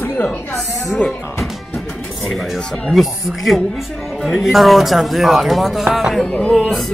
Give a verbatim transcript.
すごい。そんな良さ。うわ、すげえ。太郎ちゃんといえばトマトラーメン。うわ、す